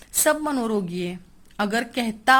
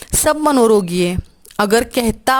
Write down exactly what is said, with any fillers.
सब मनोरोगी है। अगर कहता